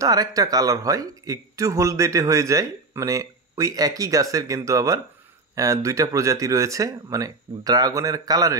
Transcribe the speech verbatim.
তো আরেকটা কালার হয় একটু হলদেটে হয়ে যায়, মানে ওই একই গাছের কিন্তু আবার দুইটা প্রজাতি রয়েছে, মানে ড্রাগনের কালারের